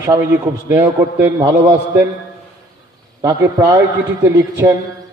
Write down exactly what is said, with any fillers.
স্বামীজি খুব স্নেহ করতেন, ভালোবাসতেন। তাকে প্রায় চিঠিতে লিখছেন